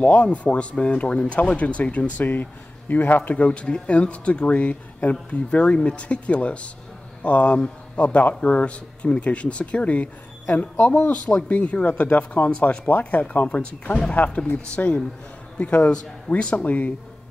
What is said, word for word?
law enforcement or an intelligence agency, you have to go to the nth degree and be very meticulous um, about your communication security. And almost like being here at the DEF CON slash Black Hat conference, you kind of have to be the same, because recently